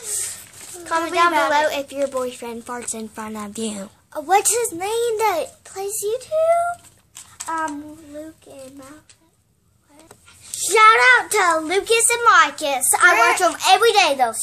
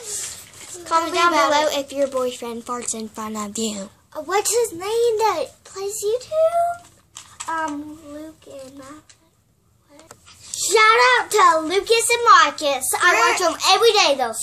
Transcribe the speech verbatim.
Comment down below it. if your boyfriend farts in front of you. Uh, what's his name that plays YouTube? Um, Luke and Marcus. Shout out to Lucas and Marcus. I watch them every day though.